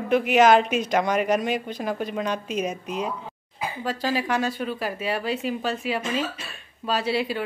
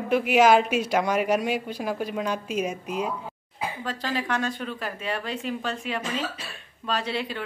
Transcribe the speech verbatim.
गुड्डू की आर्टिस्ट हमारे घर में कुछ ना कुछ बनाती रहती है। बच्चों ने खाना शुरू कर दिया भाई, सिंपल सी अपनी बाजरे की रोटी।